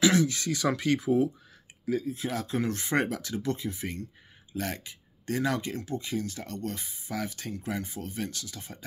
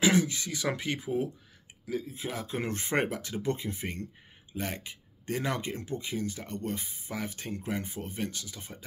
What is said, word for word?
you see some people, I can refer it back to the booking thing, like they're now getting bookings that are worth five, ten grand for events and stuff like that.